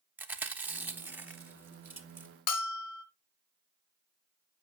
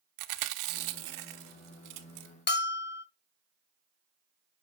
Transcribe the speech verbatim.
(no speech)